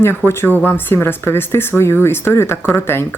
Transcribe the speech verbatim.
Я хочу вам всім розповісти свою історію так коротенько.